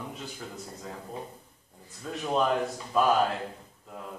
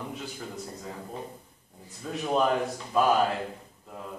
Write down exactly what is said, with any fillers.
just for this example, and it's visualized by the